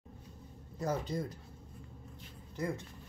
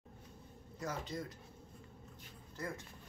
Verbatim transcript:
Oh, dude. Dude.